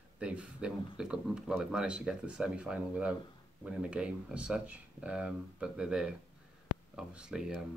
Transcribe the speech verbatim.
they've they've got well they've managed to get to the semi-final without winning a game as such, um, but they're there obviously um,